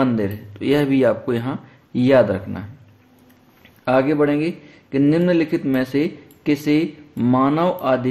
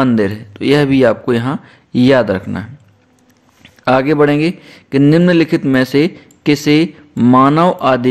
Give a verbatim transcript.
मंदिर है, तो यह भी आपको यहाँ याद रखना है। आगे बढ़ेंगे कि निम्नलिखित में से किसे मानव आदि